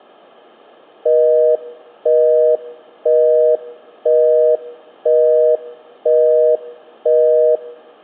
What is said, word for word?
(no speech)